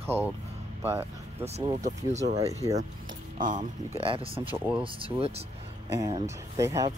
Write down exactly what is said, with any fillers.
cold. But this little diffuser right here, um, you could add essential oils to it, and they have